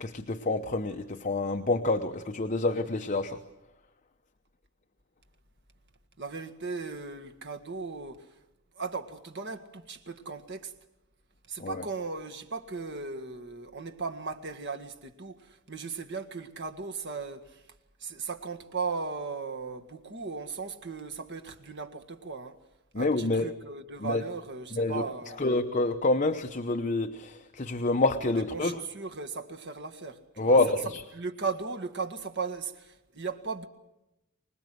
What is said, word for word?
Qu'est-ce qu'il te faut en premier? Il te faut un bon cadeau. Est-ce que tu as déjà réfléchi à ça? La vérité, euh, le cadeau. Attends, pour te donner un tout petit peu de contexte, c'est pas Ouais. qu'on. Je dis pas que euh, on n'est pas matérialiste et tout, mais je sais bien que le cadeau, ça, c'est- ça compte pas euh, beaucoup, en sens que ça peut être du n'importe quoi, hein. Un Mais oui, petit mais, truc euh, de mais, valeur, euh, je sais mais je pas, pense que, que quand même, si tu veux lui, si tu veux marquer le des truc, bonnes chaussures, euh, ça peut faire l'affaire. Tu vois, ça, voilà, si ça- tu- le cadeau, le cadeau, ça passe. Il n'y a pas